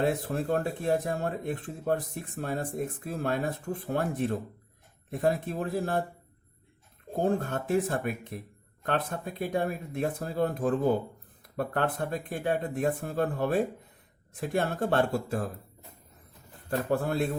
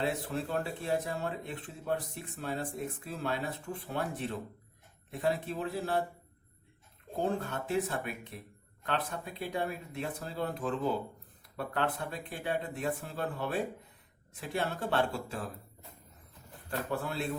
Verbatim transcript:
আর এই সমীকরণটা কি আছে আমার x to the power six minus x Q minus two সমান জিরো। এখানে কি বলেছে না কোন ঘাতের সাপেক্ষে, কার সাপেক্ষে এটা আমি একটা দ্বিঘাত সমীকরণ ধরবো বা কার সাপেক্ষে এটা একটা দ্বিঘাত সমীকরণ হবে সেটি আমাকে বার করতে হবে। তাহলে প্রথমে লিখব